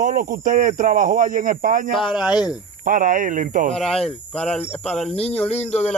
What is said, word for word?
Todo lo que usted trabajó allí en España. Para él. Para él, entonces. Para él, para el, para el niño lindo de la...